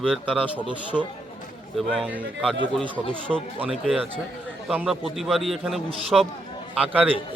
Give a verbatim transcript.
ক্লাবের তারা সদস্য এবং কার্যকরী সদস্য অনেকেই আছে। তো আমরা প্রতিবারই এখানে উৎসব আকারে